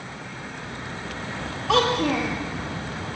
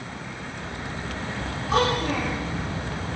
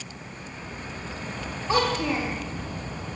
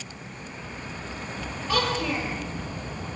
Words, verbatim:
Enter.